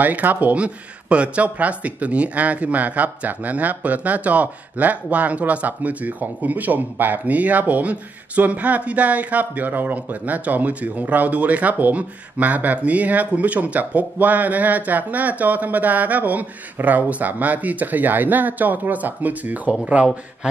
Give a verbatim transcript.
ไปครับผมเปิดเจ้าพลาสติกตัวนี้อ้าขึ้นมาครับจากนั้นฮะเปิดหน้าจอและวางโทรศัพท์มือถือของคุณผู้ชมแบบนี้ครับผมส่วนภาพที่ได้ครับเดี๋ยวเราลองเปิดหน้าจอมือถือของเราดูเลยครับผมมาแบบนี้ฮะคุณผู้ชมจะพบว่านะฮะจากหน้าจอธรรมดาครับผมเราสามารถที่จะขยายหน้าจอโทรศัพท์มือถือของเรา